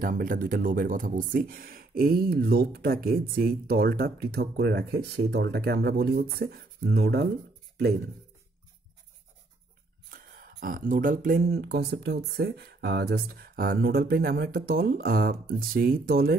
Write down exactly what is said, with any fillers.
ডাম্বেলটা দুইটা লোবের কথা বলছি, এই লোবটাকে যেই তলটা পৃথক করে রাখে সেই তলটাকে আমরা বলি হচ্ছে নোডাল প্লেন। নোডাল প্লেন কনসেপ্টটা হচ্ছে জাস্ট নোডাল প্লেন এমন একটা তল যেই তলের